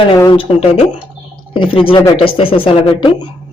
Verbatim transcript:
ఉంచుకుంటేది ఇది ఫ్రిడ్జ్లో పెట్టేస్తే సీసాలో పెట్టి